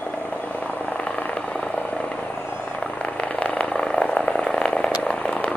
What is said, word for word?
(no speech)